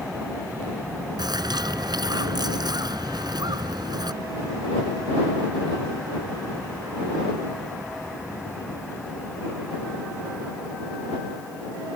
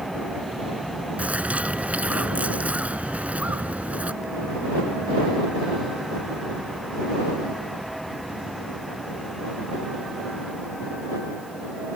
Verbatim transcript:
(no speech)